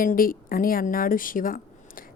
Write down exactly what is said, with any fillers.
అని అన్నాడు శివ.